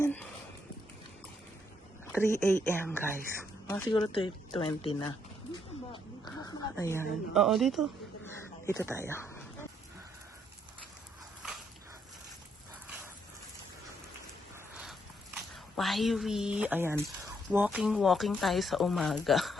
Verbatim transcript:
three A M guys. Mga siguro twenty na. Ayan. Oo, dito. Dito tayo. Why we, ayan, walking, walking tayo sa umaga.